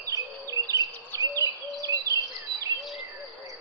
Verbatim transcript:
(no speech)